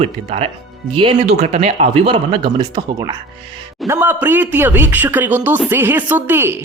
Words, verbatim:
ಬಿಟ್ಟಿದ್ದಾರೆ. ಏನಿದು ಘಟನೆ, ಆ ವಿವರವನ್ನು ಗಮನಿಸ್ತಾ ಹೋಗೋಣ. ನಮ್ಮ ಪ್ರೀತಿಯ ವೀಕ್ಷಕರಿಗೊಂದು ಸಿಹಿ ಸುದ್ದಿ.